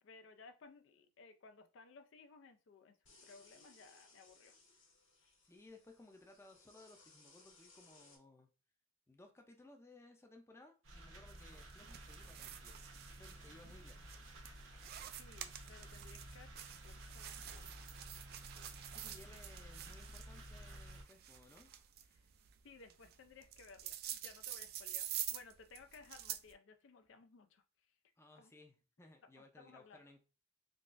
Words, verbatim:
Pero ya después, eh, cuando están los hijos en, su, en sus problemas, ya me aburrió. Sí, después como que trata solo de los hijos. Me acuerdo que vi como dos capítulos de esa temporada. Y me acuerdo que Flecha se iba tranquilo. Se iba muy bien. Sí, pero tendría que estar... Sí, él es muy importante después, ¿no? Sí, después tendrías que verla. Ya no te voy a spoilear. Bueno, te tengo que dejar, Matías. Ya chismoteamos mucho. Ah, oh, sí. Yo voy a tener que ir a buscar una,